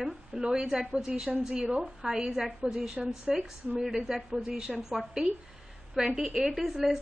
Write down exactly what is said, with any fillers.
Low is at position zero, high is at position six, mid is at position forty, twenty-eight is less